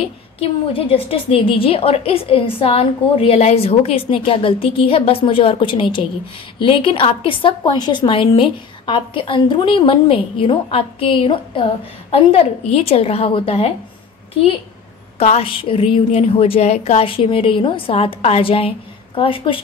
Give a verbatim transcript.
कि मुझे जस्टिस दे दीजिए और इस इंसान को रियलाइज हो कि इसने क्या गलती की है, बस मुझे और कुछ नहीं चाहिए। लेकिन आपके सबकॉन्शियस माइंड में, आपके अंदरूनी मन में, यू नो आपके यू नो अंदर ये चल रहा होता है कि काश रियूनियन हो जाए, काश ये मेरे यू नो साथ आ जाएं, काश कुछ